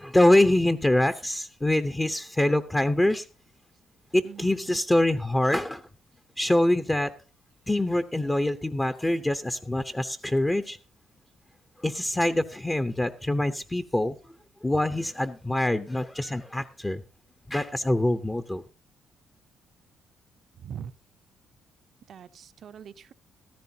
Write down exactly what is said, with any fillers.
The way he interacts with his fellow climbers, it gives the story heart, showing that teamwork and loyalty matter just as much as courage. It's a side of him that reminds people why he's admired not just an actor, but as a role model. That's totally true.